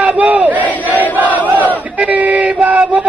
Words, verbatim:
బాబు జై బాబు